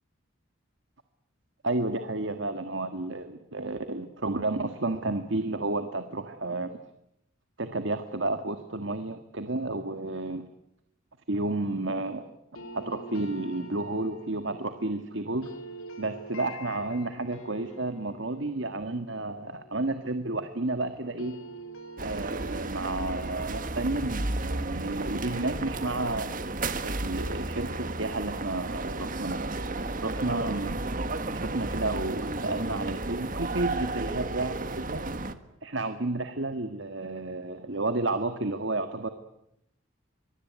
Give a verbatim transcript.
ايوه دي حقيقة فعلا. هو ال- ال- البروجرام اصلا كان فيه اللي هو انت تروح آه، تركب يخت بقى في وسط المية وكده. وفي يوم آه، هتروح فيه البلو هول، وفي يوم هتروح فيه الثري بولز. بس بقى احنا عملنا حاجة كويسة المرة دي، عملنا عملنا تريب لوحدينا بقى كده ايه، آه، مع ناس تانية من موجودين هناك، مش مع ال- شركة السياحة اللي احنا رحنا رحنا رحنا كده وسألنا على الفيسبوك في بيج زي هي بتاعت كده. احنا عاوزين رحلة ل- لوادي العلاقي، اللي هو يعتبر